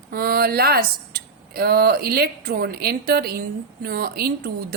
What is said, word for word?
uh, last uh, electron enter in uh, into the